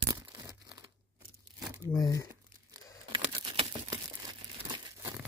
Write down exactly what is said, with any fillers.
मैं